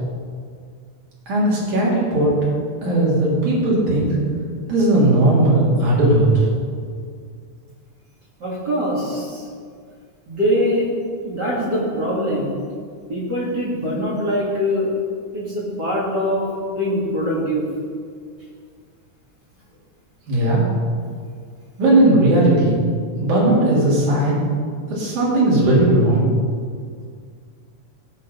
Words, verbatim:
And the scary part is that people think this is a normal adulthood. Of course, they that's the problem. People treat burnout like uh, it's a part of being productive. Yeah, when in reality, burnout is a sign that something is very wrong.